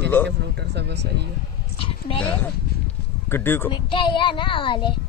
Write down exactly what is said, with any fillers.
फ्रूटर सब सही है। मैं किड्डी को मिठाई है ना वाले